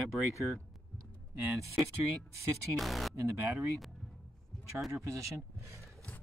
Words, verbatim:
breaker, and fifteen in the battery charger position.